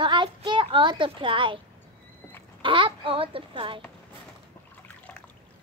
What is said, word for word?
So I get all the ply. I have all the ply.